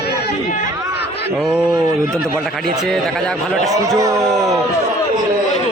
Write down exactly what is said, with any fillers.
ও দুর্দান্ত বলটা কাটিয়েছে, দেখা যাক ভালো একটা সুযোগ।